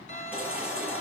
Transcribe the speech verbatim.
(no speech)